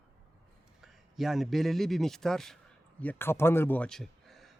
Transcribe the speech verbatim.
Yani belirli bir miktar kapanır bu açı.